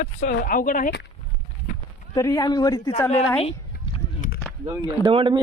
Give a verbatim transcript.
अवघड आहे, तरी आम्ही वरती चाललेलो आहे. दवंड मी